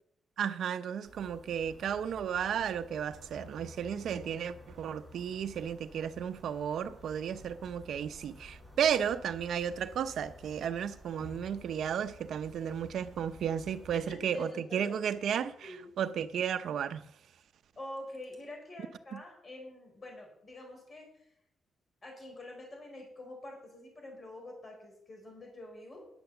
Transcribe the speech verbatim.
Ajá, entonces como que cada uno va a lo que va a hacer, ¿no? Y si alguien se detiene por ti, si alguien te quiere hacer un favor, podría ser como que ahí sí. Pero también hay otra cosa, que al menos como a mí me han criado, es que también tener mucha desconfianza y puede ser que o te quiere coquetear o te quiere robar. Ok, mira que acá en, bueno, digamos que aquí en Colombia también hay como partes así, por ejemplo, Bogotá, que es, que es donde yo vivo.